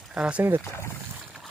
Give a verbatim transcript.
Rasanya lihat.